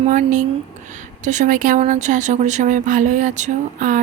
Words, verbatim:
Morning. তো সবাই কেমন আছো? আশা করি সবাই ভালোই আছো। আর